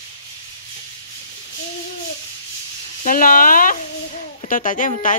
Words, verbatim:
là lo tao tại đây mình tại